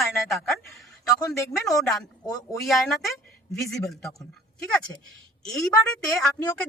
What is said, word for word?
আয়নায় তাকান তখন দেখবেন ও ডান ওই আয়নাতে ভিজিবল তখন, ঠিক আছে। এইবারেতে আপনি ওকে